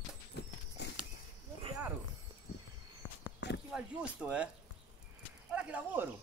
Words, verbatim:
Chiaro, un attimo giusto, eh. Guarda che lavoro.